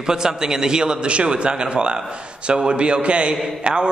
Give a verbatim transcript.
put something in the heel of the shoe, it's not going to fall out. So it would be okay. Our